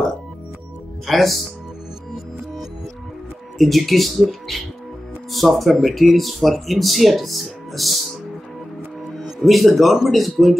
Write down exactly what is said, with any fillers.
has educational software materials for N C E R T syllabus, which the government is going